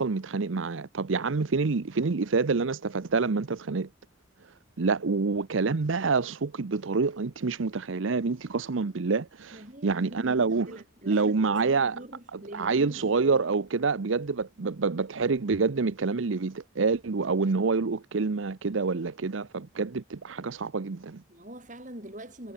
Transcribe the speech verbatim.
متخانق معاه. طب يا عم فين ال... فين الافاده اللي انا استفدتها لما انت اتخانقت؟ لا، وكلام بقى سوقي بطريقه انت مش متخيلها يا بنتي قسما بالله. يعني انا لو لو معايا عيل صغير او كده بجد بت- ب- بتحرج بجد من الكلام اللي بيتقال، او ان هو يلقط كلمه كده ولا كده، فبجد بتبقى حاجه صعبه جدا. ما هو فعلا دلوقتي ما